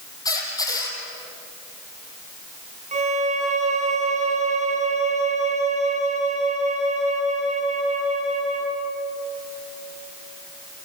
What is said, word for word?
(no speech)